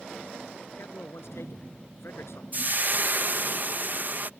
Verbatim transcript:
Capital once taken. Frederickson.